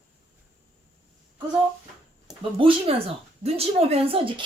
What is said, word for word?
그래서 뭐 모시면서 눈치 보면서 이제